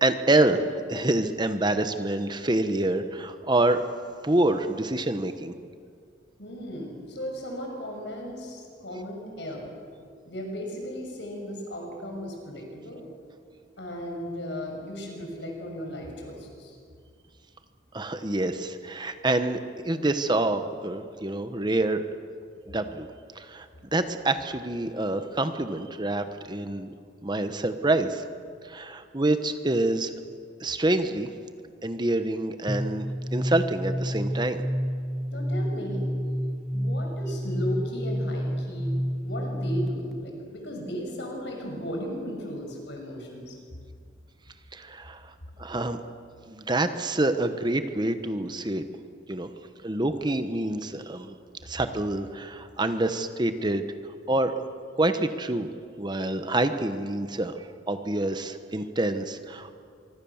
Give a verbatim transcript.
An L is embarrassment, failure, or poor decision making. Hmm. So if someone comments common L, they're basically saying this outcome was predictable and uh, you should reflect on your life choices. Yes. And if they saw, uh, you know, rare W, that's actually a compliment wrapped in mild surprise, which is strangely endearing and insulting at the same time. Now tell me, what is low key and high key? What are they doing? Like, because they sound like volume controls for emotions. Um, that's a, a great way to say it. You know, low key means um, subtle, understated, or quietly true, while high key means uh, obvious, intense,